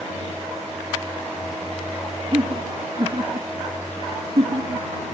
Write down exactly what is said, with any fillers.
(no speech)